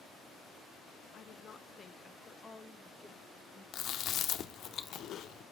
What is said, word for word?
I did not think I put all you